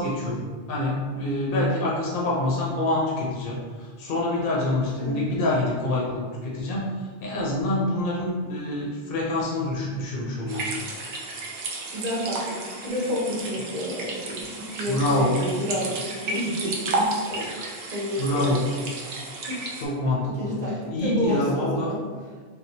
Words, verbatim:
Geçiyorum. Hani, eee, belki arkasına bakmasam o an tüketeceğim. Sonra bir daha canım istediğinde bir daha gidip kolay kolay tüketeceğim. En azından bunların, eee, frekansını düş düşürmüş oluyorum. Güzel taktik. Süre çok hızlı bu arada. Siz Bravo, yaşlanmayı birazcık geciktiniz. O onu bravo. gösteriyor. Çok mantıklı. İkinci taktik de İyi ki bu ya olsun o valla. zaman.